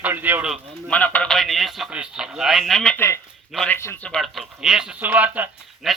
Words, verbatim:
దేవుడు మన ప్రభువైన యేసుక్రీస్తు. ఆయన నమ్మితే నువ్వు రక్షించబడతావు. యేసు సువార్త